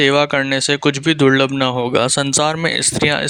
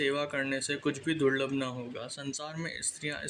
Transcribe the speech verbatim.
सेवा करने से कुछ भी दुर्लभ न होगा। संसार में स्त्रियां